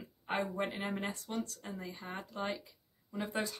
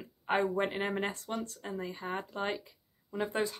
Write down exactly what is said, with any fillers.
I went in M and S once and they had like one of those